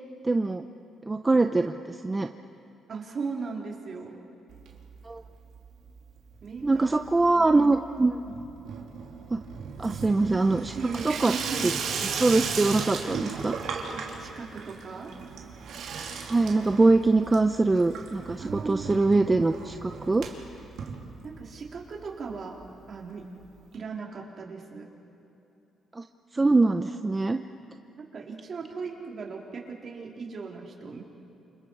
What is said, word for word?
でも、分かれてるんですね。あ、そうなんですよ。明なんかそこはあの、うん、あ、あ、すいません、あの資格とかって取る必要なかったんですか？資格とか。はい、なんか貿易に関するなんか仕事をする上での資格。なんか資格とかはあのいいらなかったです。あ、そうなんですね。なんか一応トイックがろっぴゃくてん以上の人